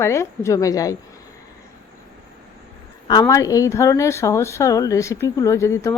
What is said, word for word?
পারে জমে যায়। আমার এই ধরনের সহজ সরল রেসিপিগুলো যদি তোমার